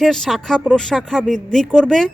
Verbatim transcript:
শাখা প্রশাখা বৃদ্ধি করবে।